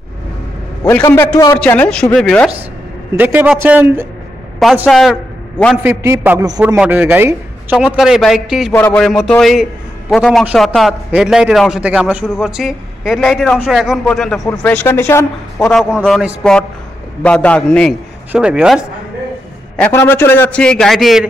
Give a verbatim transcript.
Welcome back to our channel সুপ্রিয় viewers. দেখতে পাচ্ছেন Pulsar one fifty Paglu four মডেলের গাড়ি। চমৎকার এই বাইকটি বরাবরের মতোই প্রথম অংশ অর্থাৎ হেডলাইটের অংশ থেকে আমরা শুরু করছি। হেডলাইটের অংশ এখন পর্যন্ত ফুল ফ্রেশ কন্ডিশন, কোথাও কোনো ধরনের স্পট বা দাগ নেই। সুপ্রিয় ভিউয়ার্স, এখন আমরা চলে যাচ্ছি গাড়িটির